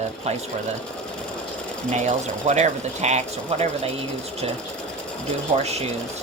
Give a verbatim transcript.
the place where the nails or whatever the tacks or whatever they use to do horseshoes.